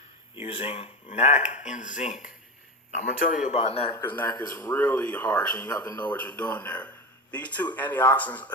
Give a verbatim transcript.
using N A C and zinc. I'm going to tell you about N A C because N A C is really harsh and you have to know what you're doing there. These two antioxidants